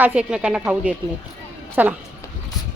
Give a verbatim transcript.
आज एकमेकांना खाऊ देत नाही. चला.